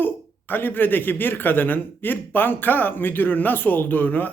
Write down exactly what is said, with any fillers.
Bu kalibredeki bir kadının bir banka müdürü nasıl olduğunu